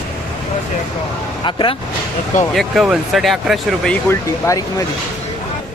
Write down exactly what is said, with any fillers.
अकरा एकावन्न साडे अकराशे रुपये ही गोल्टी बारीक मध्ये.